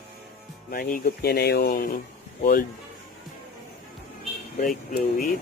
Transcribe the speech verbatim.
mahigop niya na yung old brake fluid.